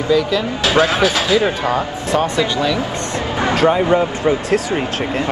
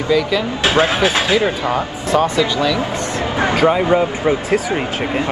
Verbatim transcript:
bacon, breakfast tater tots, sausage links, dry rubbed rotisserie chicken,